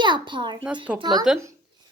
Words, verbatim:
yapar. Nasıl topladın? Tam